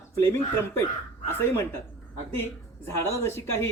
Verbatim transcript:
Fleming trumpet असंही म्हणतात. अगदी झाडाला जशी काही